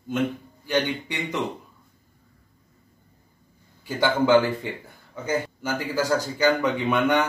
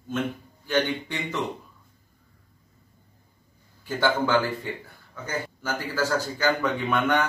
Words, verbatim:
menjadi pintu kita kembali fit. Oke, nanti kita saksikan bagaimana